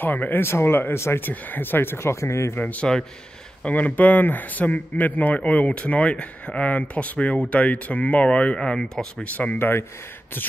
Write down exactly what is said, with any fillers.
time it is. Oh look, it's eight, it's eight o'clock in the evening, so I'm going to burn some midnight oil tonight and possibly all day tomorrow and possibly Sunday to